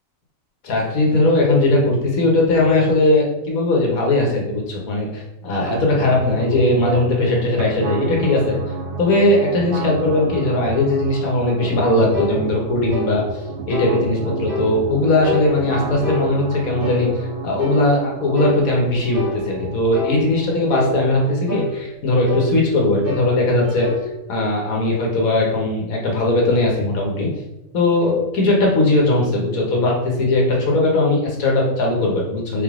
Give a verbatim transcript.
চাকরি ধরো এখন যেটা করতেছি ওটাতে আমি আসলে কি বলবো যে ভালোই আছে আর কি, বুঝছো মানে আহ, এতটা খারাপ না। এই যে মাঝে মধ্যে প্রেশার টেশার আসা যায়, এটা ঠিক আছে। তবে একটা জিনিস খেয়াল করলাম কি, ধরো আগে যে জিনিসটা আমার অনেক বেশি ভালো লাগতো, যেমন ধরো কোডিং বা এই টাইপের জিনিসপত্র, তো ওগুলা আসলে মানে আস্তে আস্তে মনে হচ্ছে কেমন জানি আহ, ওগুলা ওগুলার প্রতি আমি বেশি উঠতেছি আর কি। তো এই জিনিসটা থেকে বাঁচতে আমি ভাবতেছি কি, ধরো একটু সুইচ করবো আর কি। ধরো দেখা যাচ্ছে আহ আমি হয়তো বা এখন একটা ভালো বেতনে আছি মোটামুটি, তো কিছু একটা পুঁজিও জমছে বুঝছো, তো ভাবতেছি যে একটা ছোটখাটো আমি স্টার্ট আপ চালু করবো আর কি, বুঝছো।